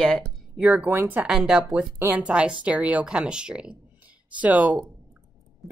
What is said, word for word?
it, you're going to end up with anti-stereochemistry. So